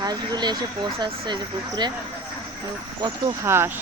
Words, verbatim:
হাঁসগুলো এসে পৌঁছাচ্ছে যে পুকুরে, কত হাঁস।